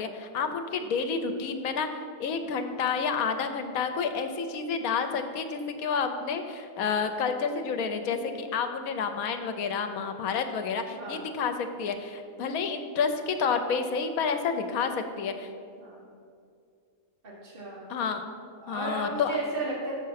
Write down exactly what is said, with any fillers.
आप उनके daily routine में ना एक घंटा या आधा घंटा कोई ऐसी चीज़ें डाल सकती हैं जिससे कि वो अपने कल्चर से जुड़े रहें। जैसे कि आप उन्हें रामायण वगैरह, महाभारत वगैरह ये दिखा सकती है, भले ही इंटरेस्ट के तौर पे ही सही, पर ऐसा दिखा सकती है। अच्छा। हाँ और हाँ तो मुझे ऐसा लगता है